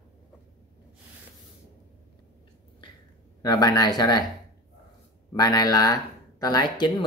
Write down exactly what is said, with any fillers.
Rồi bài này sao đây? Bài này là ta lấy chín